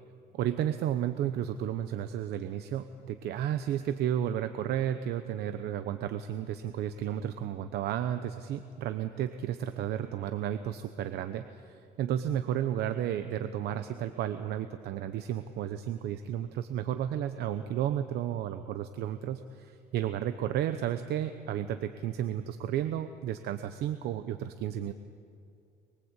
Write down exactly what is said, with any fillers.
Ahorita en este momento, incluso tú lo mencionaste desde el inicio, de que, ah, sí, es que quiero volver a correr, quiero tener, aguantar los cin- de cinco o diez kilómetros como aguantaba antes, así. Realmente quieres tratar de retomar un hábito súper grande. Entonces, mejor en lugar de, de retomar así tal cual un hábito tan grandísimo como es de cinco o diez kilómetros, mejor bájalas a un kilómetro o a lo mejor dos kilómetros. Y en lugar de correr, ¿sabes qué? Aviéntate quince minutos corriendo, descansa cinco y otros quince minutos